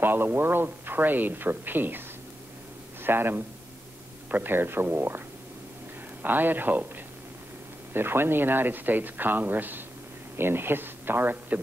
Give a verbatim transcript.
While the world prayed for peace, Saddam prepared for war. I had hoped that when the United States Congress, in historic debate,